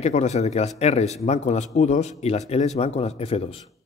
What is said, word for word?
Hay que acordarse de que las R's van con las U dos y las L's van con las F dos.